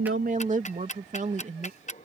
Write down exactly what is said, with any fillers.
No man lived more profoundly in